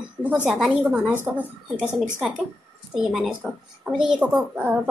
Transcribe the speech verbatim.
बहुत ज़्यादा नहीं घुमाना है इसको, बस हल्का सा मिक्स करके। तो ये मैंने इसको, अब मुझे ये कोको